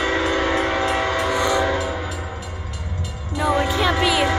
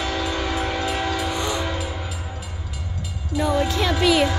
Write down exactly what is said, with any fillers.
No, it can't be.